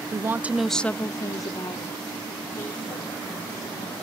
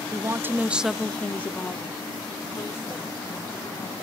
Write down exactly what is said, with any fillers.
We want to know several things about